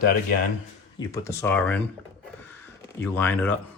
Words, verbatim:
that again. You put the saw in, you line it up,